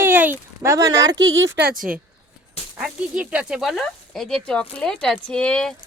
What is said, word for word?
এই এই বাবা আর কি গিফট আছে আর কি গিফট আছে বলো এই যে চকলেট আছে